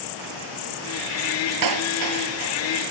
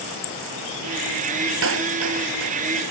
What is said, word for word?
(no speech)